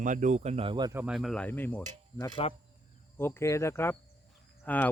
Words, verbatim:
มาดูกันหน่อยว่าทำไมมันไหลไม่หมดนะครับโอเคนะครับอ่า